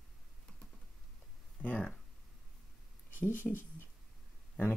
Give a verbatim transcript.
Ja. Hihihi. En